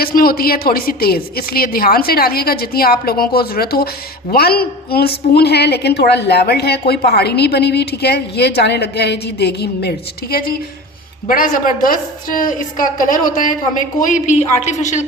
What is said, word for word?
इसमें होती है थोड़ी सी तेज़, इसलिए ध्यान से डालिएगा जितनी आप लोगों को ज़रूरत हो। वन स्पून है लेकिन थोड़ा लेवल्ड है, कोई पहाड़ी नहीं बनी हुई, ठीक है। ये जाने लग गया है जी देगी मिर्च, ठीक है जी। बड़ा ज़बरदस्त इसका कलर होता है, तो हमें कोई भी आर्टिफिशियल